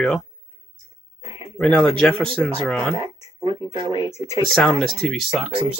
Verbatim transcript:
Right now the Jeffersons are on. The sound in this T V sucks. I'm sorry.